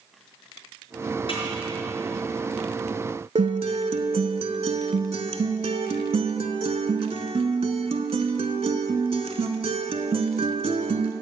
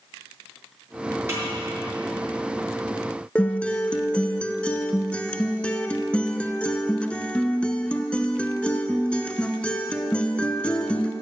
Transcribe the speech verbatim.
(no speech)